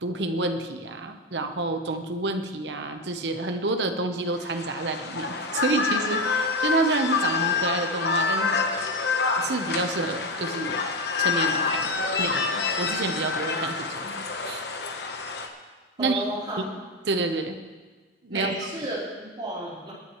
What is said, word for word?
毒品问题啊，然后种族问题啊，这些很多的东西都掺杂在里面。所以其实，就它虽然是长得很可爱的动画，但是是比较适合就是成年人看的内容。我之前比较多会看这种。那你，对对对，美式的动画。